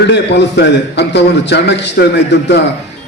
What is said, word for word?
ಪಾಲಿಸ್ತಾ ಇದೆ ಅಂತ ಒಂದು ಚಾಣಕ್ಯತನ ಇದ್ದಂಥ